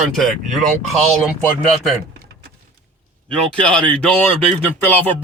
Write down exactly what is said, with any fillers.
contact. You don't call them for nothing. You don't care how they doing. If they even fill out a